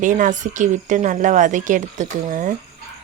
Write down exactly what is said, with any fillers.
அப்படியே நசுக்கி விட்டு நல்லா வதக்கி எடுத்துக்குங்க.